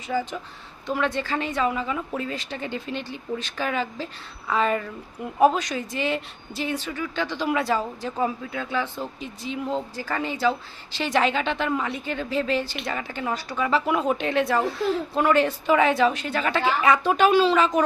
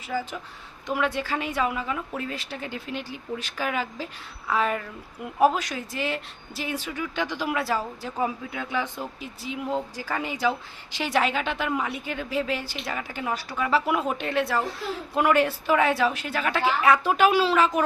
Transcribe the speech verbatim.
বসে আছো, তোমরা যেখানেই যাও না কেন পরিবেশটাকে ডেফিনেটলি পরিষ্কার রাখবে। আর অবশ্যই যে যে ইনস্টিটিউটটাতে তোমরা যাও, যে কম্পিউটার ক্লাস হোক কি জিম হোক, যেখানেই যাও সেই জায়গাটা তার মালিকের ভেবে সেই জায়গাটাকে নষ্ট করা, বা কোনো হোটেলে যাও, কোনো রেস্তোরাঁয় যাও, সেই জায়গাটাকে এতটাও নোংরা করো